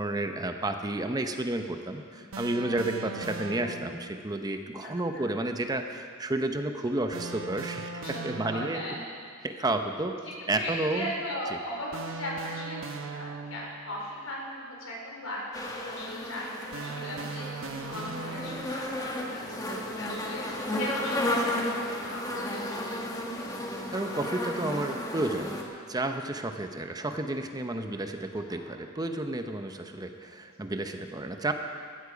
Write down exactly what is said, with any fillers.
ধরনের পাতি আমরা এক্সপেরিমেন্ট করতাম। আমি বিভিন্ন জায়গা থেকে পাতির সাথে নিয়ে আসতাম। সেগুলো দিয়ে একটু ঘন করে মানে যেটা শরীরের জন্য খুবই অস্বাস্থ্যকর সেটাকে বানিয়ে খাওয়া হতো। এখনো শুনে আমি তো জি। অবাক হচ্ছি যে আপনি আসলে ক্যা কফি খান হচ্ছে একদম ব্লাক টি কিন্তু আসলে চায়ের থেকে চলে যাবেন যে কনসেনট্রেশন টা এটা আসলে এরকম আসলে জি। কারণ কফিটা তো আমার প্রয়োজন। চা হচ্ছে শখের জায়গা। শখের জিনিস নিয়ে মানুষ বিলাসিতা করতেই পারে। প্রয়োজন নিয়ে তো মানুষ আসলে আ বিলাসিতা করে না। চা